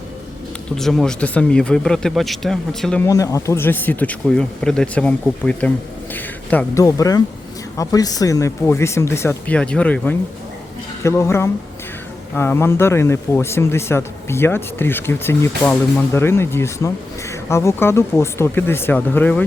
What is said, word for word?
Тут вже можете самі вибрати, бачите, оці лимони, а тут вже з сіточкою прийдеться вам купити. Так, добре. Апельсини по вісімдесят п'ять гривень кілограм. А мандарини по сімдесят п'ять, трішки в ціні впали мандарини, дійсно. Авокадо по сто п'ятдесят гривень.